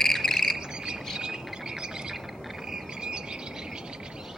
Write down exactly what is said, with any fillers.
(no speech)